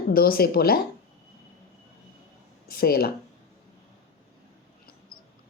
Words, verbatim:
தோசை போல் செய்யலாம்.